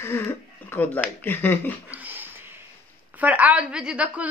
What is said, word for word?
خد لايك. فرقعوا الفيديو ده كله